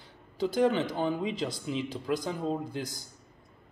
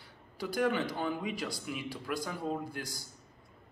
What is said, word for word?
To turn it on, we just need to press and hold this.